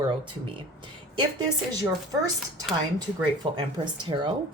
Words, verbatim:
world to me. If this is your first time to Grateful Empress Tarot,